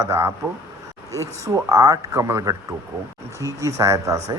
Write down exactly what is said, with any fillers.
आप एक सौ आठ कमल गट्टों को घी की सहायता से